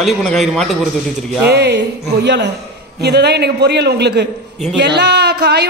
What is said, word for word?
களி புன காய்கறி மாட்டு பொறுத்து விட்டு வச்சிருக்கியா? ஏய் கொய்யால இதுதான் எனக்கு பொரியல். உங்களுக்கு எல்லா காயும்